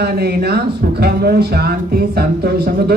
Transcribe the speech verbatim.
సుఖము శాంతి సంతోషము